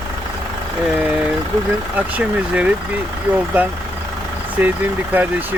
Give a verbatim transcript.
Ee, bugün akşam üzeri bir yoldan sevdiğim bir kardeşim